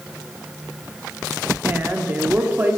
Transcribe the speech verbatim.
And there were places